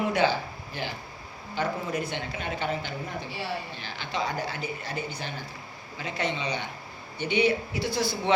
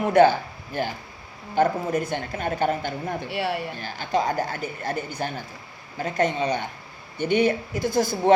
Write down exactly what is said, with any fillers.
muda, ya. Para pemuda di sana kan ada Karang Taruna tuh. Iya, iya. Ya, atau ada adik-adik di sana tuh. Mereka yang lelah. Jadi itu tuh sebuah